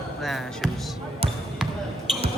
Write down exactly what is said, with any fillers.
Nah, shoes.